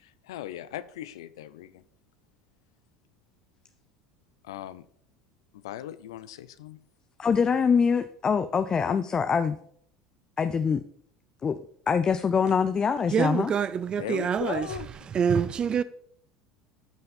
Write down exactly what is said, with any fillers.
Hell yeah, I appreciate that, Regan. Um, Violet, you want to say something? Oh, did I unmute? Oh, okay. I'm sorry. I, I didn't. I guess we're going on to the allies yeah, now. Yeah, we huh? got we got there the we allies, go. And Chinga.